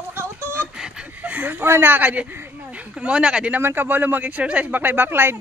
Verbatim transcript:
Muna ka di. Muna ka di naman kabalo mag-exercise baklay-baklay.